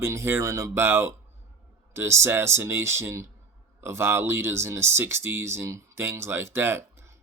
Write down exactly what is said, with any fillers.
been hearing about the assassination of our leaders in the sixties and things like that.